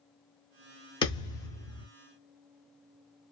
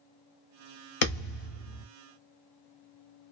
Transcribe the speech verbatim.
(no speech)